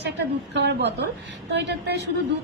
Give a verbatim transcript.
একটা দুধ খাওয়ার বোতল। তো এটাতে শুধু দুধ